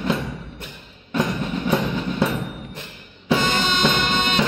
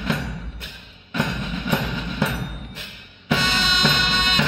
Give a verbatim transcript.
(no speech)